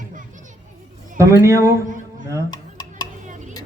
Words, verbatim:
તમે નહીં આવો ના